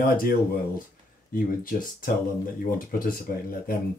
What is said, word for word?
In the ideal world, you would just tell them that you want to participate and let them